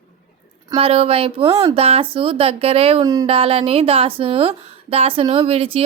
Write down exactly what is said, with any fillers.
మరోవైపు దాసు దగ్గరే ఉండాలని దాసు దాసును విడిచి